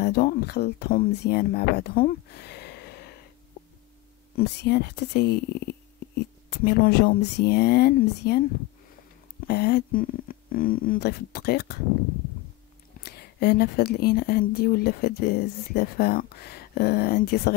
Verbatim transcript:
هادو نخلطهم مزيان مع بعضهم مزيان حتى يتميلونجاو مزيان مزيان. عاد نضيف الدقيق. هنا في هذا الاناء عندي ولا في هذه الزلافه عندي صغير